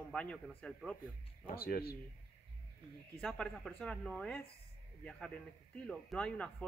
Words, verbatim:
un baño que no sea el propio, ¿no? Así es. Y, y quizás para esas personas no es viajar en este estilo. No hay una forma